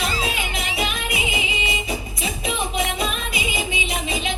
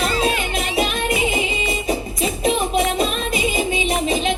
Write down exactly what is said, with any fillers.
చుట్టూ పొలమాది మిల మిల